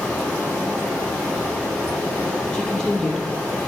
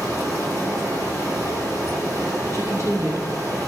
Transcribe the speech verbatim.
To continue.